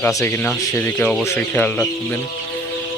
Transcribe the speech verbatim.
আছে কিনা সেদিকে অবশ্যই খেয়াল রাখবেন।